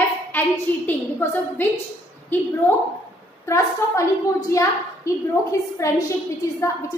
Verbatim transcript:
and cheating, because of which he broke trust of Ali Cogia. He broke his friendship, which is the which is